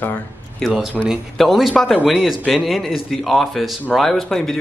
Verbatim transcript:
He loves Winnie. The only spot that Winnie has been in is The Office. Mariah was playing video